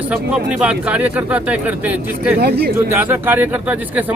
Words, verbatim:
सबको अपनी बात कार्यकर्ता तय करते हैं, जिसके जो ज्यादा कार्यकर्ता जिसके